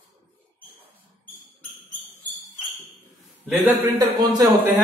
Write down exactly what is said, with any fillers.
Laser printer कौन से होते हैं?